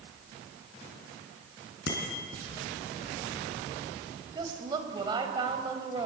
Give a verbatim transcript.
Just look what I found on the road.